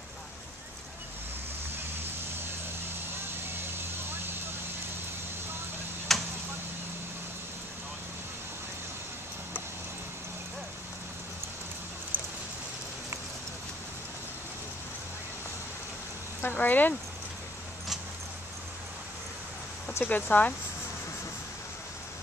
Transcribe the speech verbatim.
Went right in. That's a good sign.